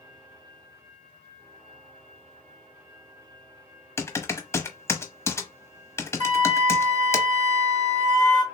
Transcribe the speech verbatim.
(no speech)